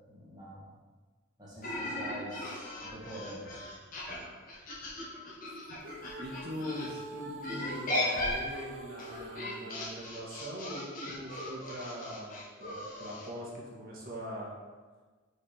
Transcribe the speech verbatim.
na, nas ciências sociais contemporâneas? Itu estudo na graduação ou para pós que tu começou a